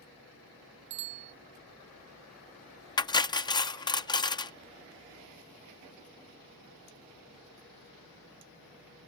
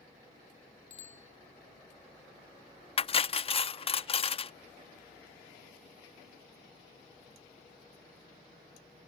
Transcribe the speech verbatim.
(no speech)